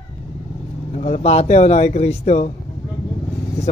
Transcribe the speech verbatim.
Ang kalapate o, na kay Cristo.